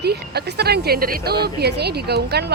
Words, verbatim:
Di kesetaraan gender itu biasanya digaungkan